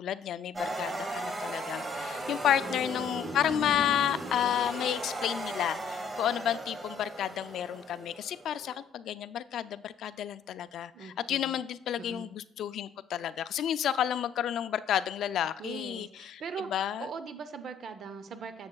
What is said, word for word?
Tulad niyan, may barkada ka na talagang yung partner nung parang ma ah, mai-explain nila kung ano bang tipong barkadang meron kami. Kasi para sa'kin 'pag ganyan, barkada, barkada lang talaga. At yun Mm, naman din talaga yung mm. gustuhin ko talaga. Kasi minsan ka lang magkaroon ng barkadang lalaki, Yes, 'di pero ba? oo 'di ba sa barkada sa barkada